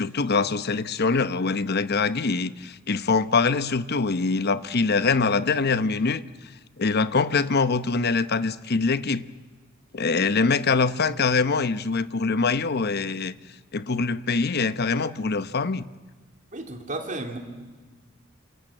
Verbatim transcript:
surtout grâce au sélectionneur Walid Regragui. Il faut en parler surtout. Il a pris les rênes à la dernière minute et il a complètement retourné l'état d'esprit de l'équipe. Et les mecs, à la fin, carrément, ils jouaient pour le maillot et, et pour le pays et carrément pour leur famille. Oui, tout à fait.